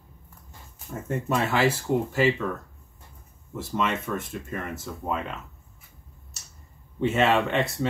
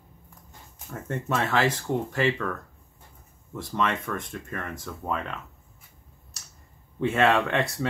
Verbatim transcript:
I think my high school paper was my first appearance of Whiteout. We have X-Men